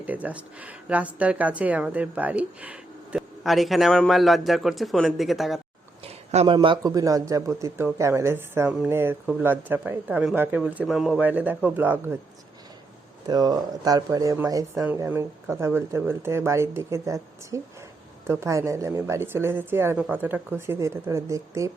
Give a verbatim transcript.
Just রাস্তার কাছেই আমাদের বাড়ি। তো আর এখানে আমার মা লজ্জা করছে ফোনের দিকে তাকাতে। আমার মা খুবই লজ্জাবতী, তো ক্যামেরার সামনে খুব লজ্জা পায়। তো আমি মাকে বলছি মা মোবাইলে দেখো ব্লগ হচ্ছে। তো তারপরে মায়ের সঙ্গে আমি কথা বলতে বলতে বাড়ির দিকে যাচ্ছি। তো ফাইনালি আমি বাড়ি চলে এসেছি, আর আমি কতটা খুশি সেটা তোরা দেখতেই